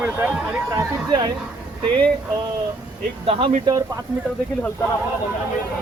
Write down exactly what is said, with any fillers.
आणि ट्रॅफिक जे आहे ते एक दहा मीटर पाच मीटर देखील हलताना आपल्याला बघायला मिळेल.